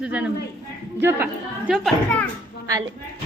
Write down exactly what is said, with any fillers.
तुझा नंबर झोपा झोपा आले.